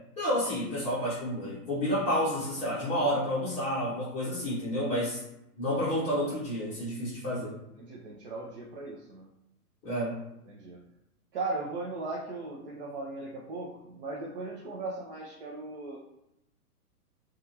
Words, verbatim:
Não, assim, o pessoal pode com- combina pausas, sei lá, de uma hora pra almoçar, alguma coisa assim, entendeu? Mas não pra voltar no outro dia, isso é difícil de fazer. Entendi, tem que tirar o dia pra isso, né? É. Entendi. Cara, eu vou indo lá que eu tenho que dar uma aulinha daqui a pouco, mas depois a gente conversa mais. Quero